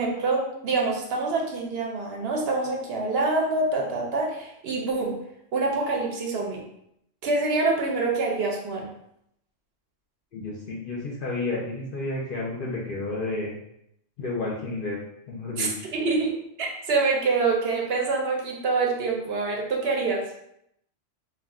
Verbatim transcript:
ejemplo, digamos, estamos aquí en llamada, ¿no? Estamos aquí hablando, ta, ta, ta, y boom, un apocalipsis zombie. ¿Qué sería lo primero que harías, Juan? Yo sí, yo sí sabía, yo sí sabía que algo se te quedó de, de Walking Dead, mejor dicho. Sí, se me quedó, quedé pensando aquí todo el tiempo. A ver, ¿tú qué harías?